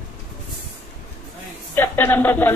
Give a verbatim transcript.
Chapter number one.